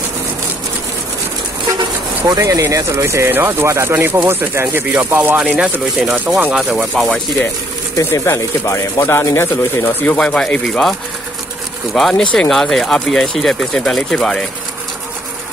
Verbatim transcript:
ကိုထိတ်အနေနဲ့ဆိုလို့ရှိရင်เนาะသူကဒါ twenty-four volt system ဖြစ်ပြီးတော့ power အနေနဲ့ဆိုလို့ရှိရင်တော့three fifty watt power ရှိတဲ့ piston pump လေးဖြစ်ပါတယ် motor အနေနဲ့ဆိုလို့ရှိရင်တော့ zero point five eight V ပါသူကtwo fifty R P M ရှိတဲ့ piston pump လေးဖြစ်ပါတယ်